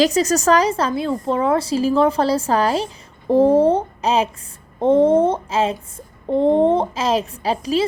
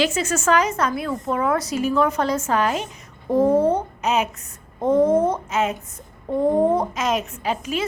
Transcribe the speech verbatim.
next exercise আমি ওপৰৰ চিলিঙৰ ফালে চাই অ' এক্স অ' এক্স অ' এক্স এটলিষ্ট